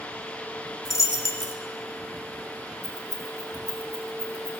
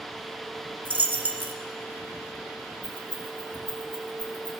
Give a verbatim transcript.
(no speech)